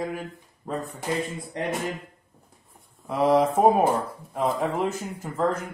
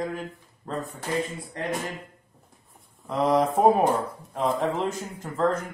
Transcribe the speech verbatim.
edited, ramifications edited. Uh, four more. Uh, evolution, conversion,